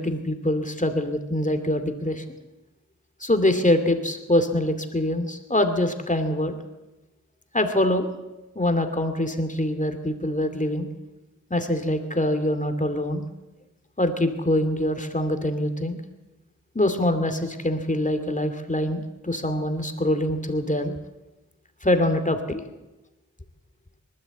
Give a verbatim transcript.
think people struggle with anxiety or depression. So they share tips, personal experience, or just kind word. I follow one account recently where people were leaving message like uh, you're not alone or keep going, you're stronger than you think. Those small messages can feel like a lifeline to someone scrolling through their fed on a tough day.